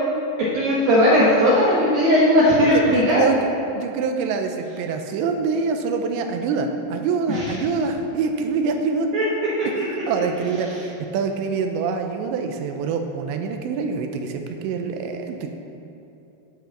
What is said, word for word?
Estoy encerrada en el sótano, ¿qué estoy ahí en una serie Yo, yo creo que, legal? yo creo que la desesperación de ella solo ponía ayuda, ayuda, ayuda, y escribía ayuda. Ahora escribía, estaba escribiendo ayuda y se demoró un año en escribir ayuda. Viste que siempre escribe lento.